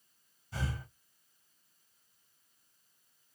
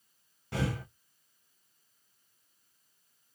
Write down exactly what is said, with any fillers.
(no speech)